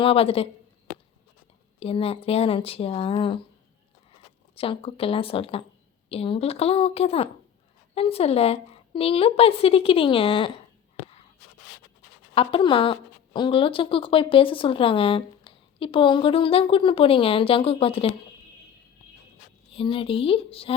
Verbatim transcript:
அம்மா பார்த்துட்டு என்ன தெரியாத நினச்சியா? சங்குக்கெல்லாம் சொல்லிட்டான். எங்களுக்கெல்லாம் ஓகே தான் என்ன சொல்ல, நீங்களும் போய் சிரிக்கிறீங்க. அப்புறமா உங்களும் ஜங்குக்கு போய் பேச சொல்கிறாங்க. இப்போ உங்கள் ரூம் தான் கூட்டின்னு போனீங்க. ஜங்குக்கு பார்த்துட்டு என்னடி